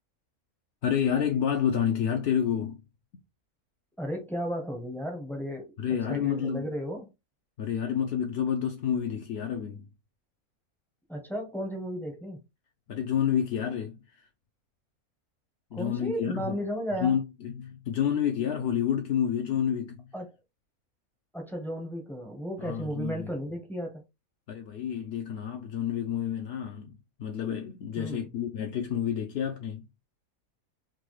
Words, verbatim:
अरे यार, एक बात बतानी थी यार तेरे को। अरे क्या बात हो गई यार, बड़े अरे यार एक्साइटेड से लग मतलब रहे हो। अरे यार मतलब एक जबरदस्त मूवी देखी यार अभी। अच्छा, कौन सी मूवी देख ली? अरे जॉन विक यार। कौन जॉन सी? विक यार नाम हो- नहीं समझ आया। जॉन जॉन विक यार, हॉलीवुड की मूवी है जॉन विक। अ- अच्छा, जॉन विक, वो कैसी हाँ मूवी? जॉन मैंने तो विक। नहीं देखी यार। अरे भाई देखना आप जॉन विक मूवी में ना, मतलब जैसे हम्म। मैट्रिक्स मूवी देखी है आपने?